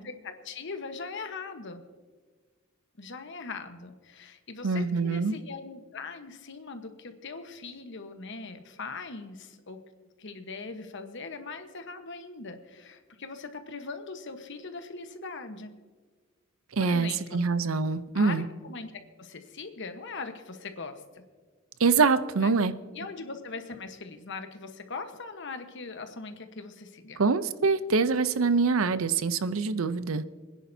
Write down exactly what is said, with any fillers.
expectativa, já é errado. Já é errado. E você querer se Uhum. realizar em cima do que o teu filho, né, faz ou que ele deve fazer, é mais errado ainda, porque você tá privando o seu filho da felicidade. Por É, você exemplo, tem razão. a área que a Hum. mamãe quer que você siga, não é a área que você gosta. Exato, Né. não é. E onde você vai ser mais feliz? Na área que você gosta ou na área que a sua mãe quer que você siga? Com certeza vai ser na minha área, sem sombra de dúvida.